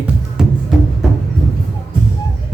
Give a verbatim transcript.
(no speech)